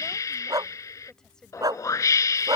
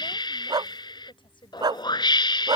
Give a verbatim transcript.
No, no. Protested Billy.